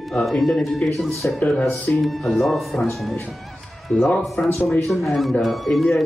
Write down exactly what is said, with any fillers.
Uh, Indian education sector has seen a lot of transformation, a lot of transformation, and uh, India